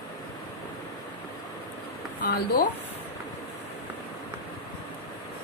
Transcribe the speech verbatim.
although